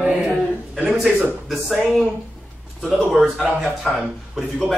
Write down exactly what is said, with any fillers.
And let me tell you something. The same, so in other words, I don't have time, but if you go back